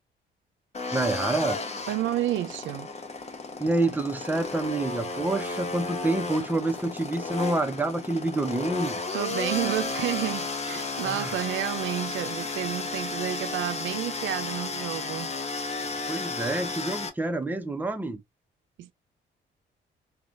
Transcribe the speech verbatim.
Nayara? Oi, Maurício. E aí, tudo certo, amiga? Poxa, quanto tempo! A última vez que eu te vi, você não largava aquele videogame. Tô bem, e você? Nossa, realmente, teve uns tempos aí que eu tava bem viciada no jogo. Pois é, que jogo que era mesmo o nome?